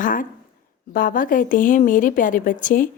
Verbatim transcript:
बाबा कहते हैं, मेरे प्यारे बच्चे,